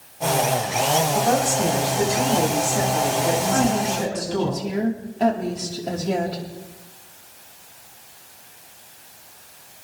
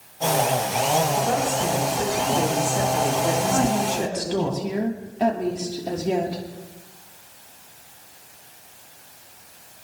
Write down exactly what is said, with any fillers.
Here, at least as yet.